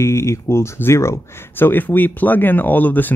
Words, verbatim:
equals zero. So if we plug in all of this